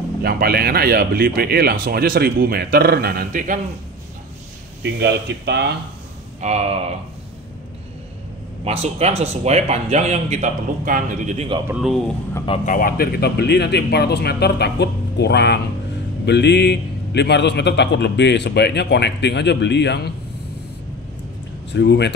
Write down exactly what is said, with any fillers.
Yang paling enak ya beli P E langsung aja seribu meter. Nah nanti kan tinggal kita uh, masukkan sesuai panjang yang kita perlukan gitu. Jadi nggak perlu uh, khawatir kita beli nanti empat ratus meter takut kurang, beli lima ratus meter takut lebih. Sebaiknya connecting aja beli yang seribu meter.